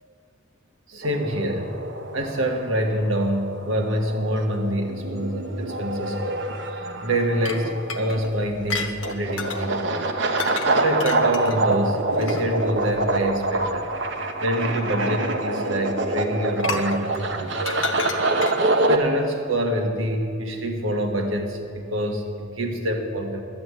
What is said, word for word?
Same here. I started writing down where my small monthly expenses expenses go, and I realized I was buying things I didn't need. If I cut down on those, I saved more than I expected. Learning to budget is like training your brain for the future. Even adults who are wealthy usually follow budgets because it keeps them on the